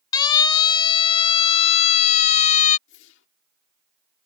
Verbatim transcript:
(no speech)